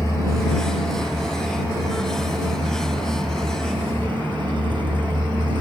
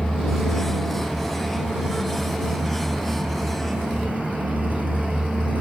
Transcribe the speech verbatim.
(no speech)